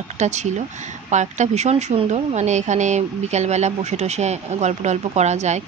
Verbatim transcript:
পার্কটা ছিল। পার্কটা ভীষণ সুন্দর, মানে এখানে বিকালবেলা বসে টসে গল্প টল্প করা যায়।